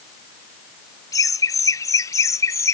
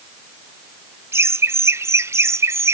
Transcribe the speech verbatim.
(no speech)